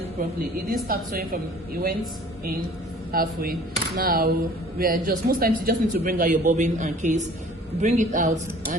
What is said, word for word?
properly. It didn't start sewing from, it went in halfway. Now we are just, most times you just need to bring out your bobbin and case, bring it out and